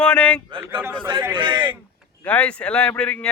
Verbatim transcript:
Morning, welcome to cycling. Guys எல்லாம் எப்படி இருக்கீங்க?